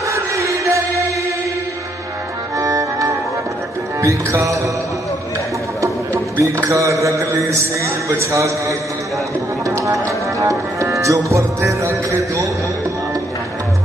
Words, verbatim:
बीखा बीखा रंगली सीट बछा के जो पर्दे रखे दो